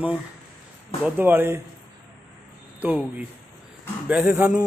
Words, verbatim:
दुध वाले धोऊगी। वैसे सानू